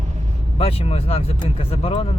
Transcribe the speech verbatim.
Бачимо знак зупинка заборонена.